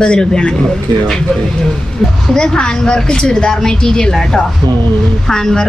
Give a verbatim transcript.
മുപ്പത് രൂപയാണ്. ഇത് ഹാൻഡ് വർക്ക് ചുരിദാർ മെറ്റീരിയൽ ആട്ടോ. Hand work